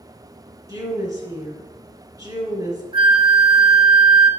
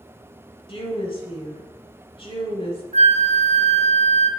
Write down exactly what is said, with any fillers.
June is here. June is